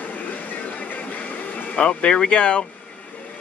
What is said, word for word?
Oh, there we go.